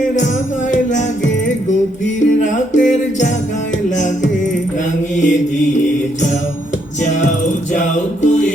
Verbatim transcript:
রাগায় লাগে গভীর রাতের জাগায় লাগে রাঙিয়ে দিয়ে যাও যাও যাও।